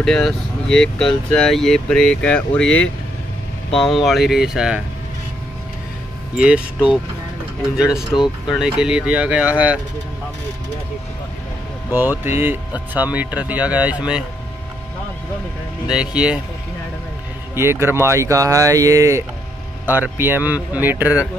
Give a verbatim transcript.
ये क्लच है, ये ब्रेक है और ये पाँव वाली रेस है। ये स्टॉप, इंजन स्टॉप करने के लिए दिया गया है। बहुत ही अच्छा मीटर दिया गया है इसमें। देखिए ये गरमाई का है, ये आरपीएम मीटर